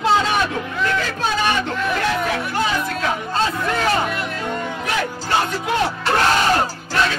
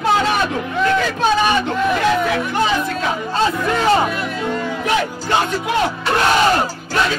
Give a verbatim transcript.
Parado, ninguém parado, essa é clássica, assim ó, vem, clássico,